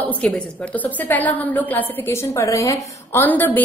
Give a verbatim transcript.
उसके बेसिस पर। तो सबसे पहला हम लोग क्लासिफिकेशन पढ़ रहे हैं ऑन द